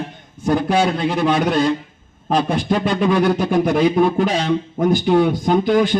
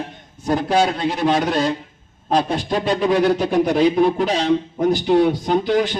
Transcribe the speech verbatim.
ಸರ್ಕಾರ ನಿಗದಿ ಮಾಡಿದ್ರೆ ಆ ಕಷ್ಟಪಟ್ಟು ಬೆಳೆದಿರ್ತಕ್ಕಂಥ ರೈತರು ಕೂಡ ಒಂದಿಷ್ಟು ಸಂತೋಷ